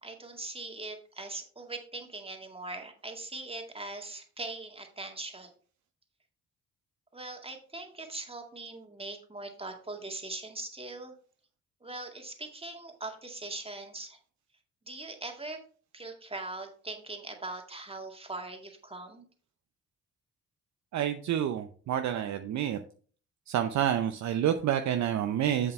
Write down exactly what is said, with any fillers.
I don't see it as overthinking anymore. I see it as paying attention. Well, I think it's helped me make more thoughtful decisions too. Well, speaking of decisions, do you ever feel proud thinking about how far you've come? I do, more than I admit. Sometimes I look back and I'm amazed